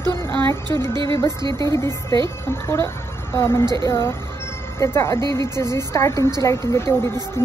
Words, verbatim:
इथून ॲक्च्युली देवी बसली तेही दिसतंय, पण थोडं म्हणजे त्याचा देवीचं जी स्टार्टिंगची लाईटिंग आहे तेवढी दिसते.